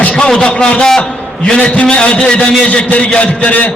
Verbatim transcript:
başka odaklarda yönetimi elde edemeyecekleri geldikleri